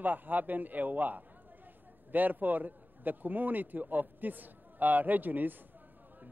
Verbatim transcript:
never happened a war. Therefore, the community of these uh, regions